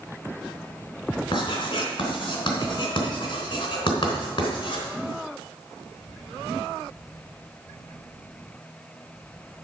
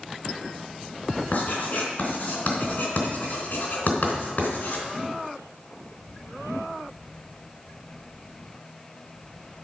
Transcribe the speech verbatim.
(no speech)